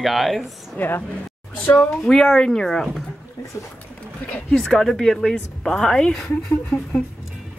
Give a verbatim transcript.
Guys? Yeah. So we are in Europe. Okay. He's gotta be at least bi.